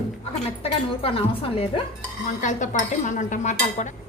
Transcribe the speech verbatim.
ఒక మెత్తగా నూరుకొని అవసరం లేదు. వంకాయలతో పాటు మనం టమాటాలు కూడా